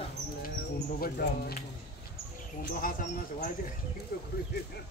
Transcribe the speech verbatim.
Untuk berjam. Untuk Hasan Mas wajib itu kulit.